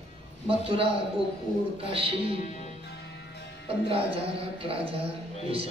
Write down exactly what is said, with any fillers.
मथुरा गोकुळ काशी पंद्रह हजार अठारह हजार